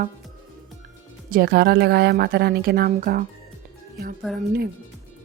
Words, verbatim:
जयकारा लगाया माता रानी के नाम का। यहाँ पर हमने